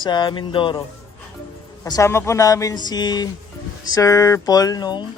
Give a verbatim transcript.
sa Mindoro. Kasama po namin si Sir Paul nung